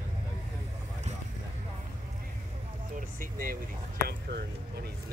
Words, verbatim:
Sort of sitting there with his jumper and on his